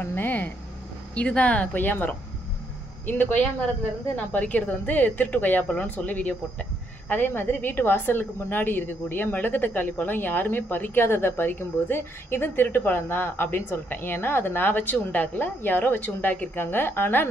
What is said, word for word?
பண்ணேன். இதுதான் கொய்யா மரம். இந்த கொய்யா மரத்துலேருந்து நான் பறிக்கிறது வந்து திருட்டு கொய்யாப்பழம்னு சொல்லி வீடியோ போட்டேன். அதே மாதிரி வீட்டு வாசலுக்கு முன்னாடி இருக்கக்கூடிய மிளகு தக்காளி பழம் யாருமே பறிக்காததை பறிக்கும்போது இதுவும் திருட்டு பழம் தான் அப்படின்னு சொல்லிட்டேன். ஏன்னா அது நான் வச்சு உண்டாக்கல, யாரோ வச்சு உண்டாக்கியிருக்காங்க. ஆனால்